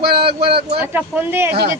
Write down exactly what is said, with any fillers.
একটা ফোন দিয়ে